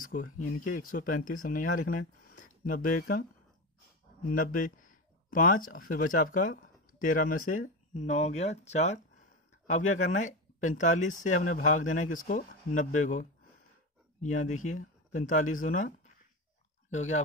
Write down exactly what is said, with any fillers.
इसको, यानी कि एक सौ पैंतीस हमने यहाँ लिखना है, नब्बे का नब्बे, पाँच, फिर बचा आपका तेरह में से नौ गया चार। अब क्या करना है, पैंतालीस से हमने भाग देना है किसको, नब्बे को। यहाँ देखिए पैंतालीस गुना जो कि